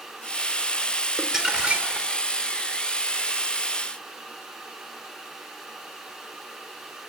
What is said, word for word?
(no speech)